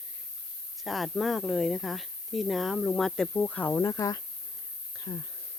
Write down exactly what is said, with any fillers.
สะอาดมากเลยนะคะที่น้ำลงมาแต่ภูเขานะคะค่ะ